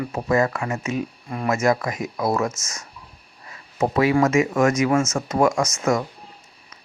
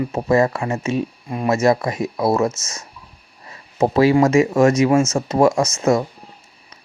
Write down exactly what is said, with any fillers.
Papaya खाण्यातील मजा काही औरच. पपईमध्ये अ जीवनसत्व असतं.